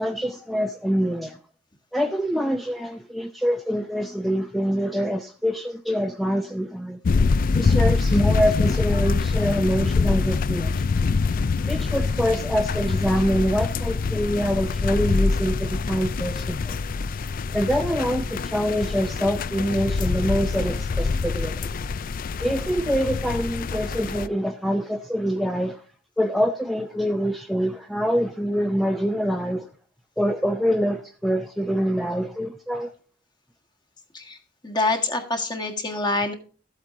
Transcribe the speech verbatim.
consciousness, and meaning. I can imagine future thinkers debating whether sufficiently advanced A I deserves more consideration or emotional repair, which would force us to examine what criteria we're truly using to define personhood. And then allows to challenge our self-image in the most unexpected way. Do you think redefining personhood in the context of A I would ultimately reshape how we view marginalized or overlooked groups within humanity itself? That's a fascinating line